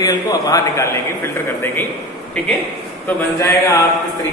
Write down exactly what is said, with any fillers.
Material को बाहर निकाल लेंगे, फिल्टर कर देंगे। ठीक है, तो बन जाएगा आप इस तरीके